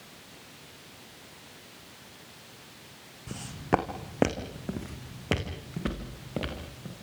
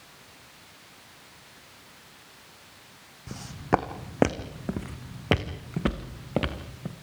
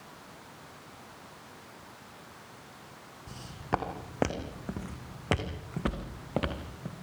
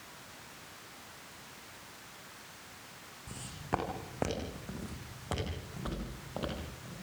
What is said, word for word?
(no speech)